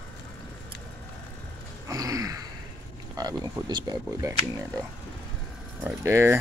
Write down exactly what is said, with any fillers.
Alright, we're gonna put this bad boy back in there though. Right there.